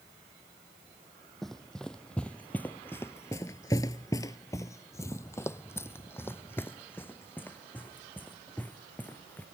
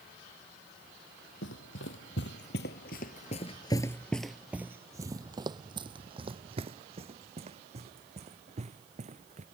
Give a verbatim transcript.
(no speech)